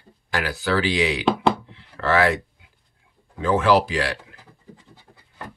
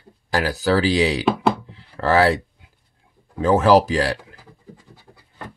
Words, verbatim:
and a thirty-eight. All right, no help yet.